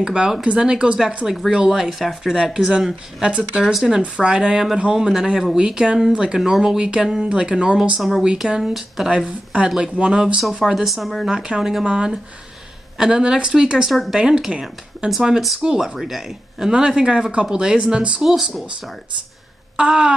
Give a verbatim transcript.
think about, because then it goes back to like real life after that, because then that's a Thursday and then Friday I'm at home, and then I have a weekend, like a normal weekend, like a normal summer weekend that I've had like one of so far this summer, not counting them on. And then the next week I start band camp, and so I'm at school every day. And then I think I have a couple days, and then school school starts. Ah!